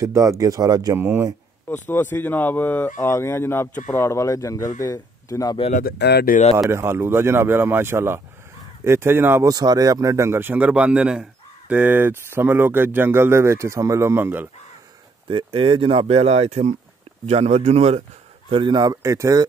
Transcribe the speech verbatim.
सीधा अगे सारा जम्मू है। दोस्तों असी जनाब आ गए हैं जनाब चपराड़ वाले जंगल ते जनाब वाला ते ए डेरा हालू दा जनाब वाला माशाल्लाह। इत्थे जनाब वो सारे अपने डंगर शंगर बांधे ने ते समझ लो कि जंगल दे विच समझ लो मंगल ते ए जनाबे वाला इत्थे जानवर जुनवर फिर जनाब इत्थे